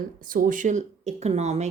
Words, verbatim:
social, economic,